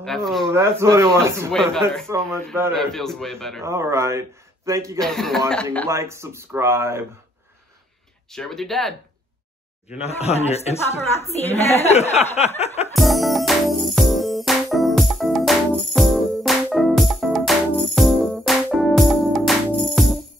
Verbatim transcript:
Oh, that's what it was. Way better. That's so much better. That feels way better. All right. Thank you guys for watching. Like, subscribe. Share with your dad. If you're not on your Instagram. Paparazzi.